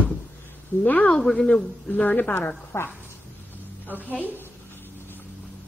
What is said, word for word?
Now we're going to learn about our craft. Okay?